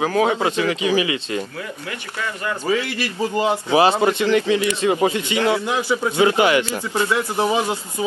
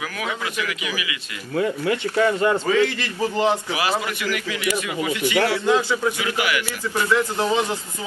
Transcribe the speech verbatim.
Вимоги працівників міліції. Ми, ми чекаємо зараз... Вийдіть, будь ласка. Вас працівник міліції офіційно звертається. Інакше працівникам міліції прийдеться до вас застосувати.